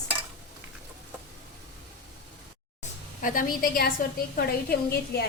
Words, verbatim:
आता मी इथे गॅसवरती एक कढई ठेवून घेतली आहे.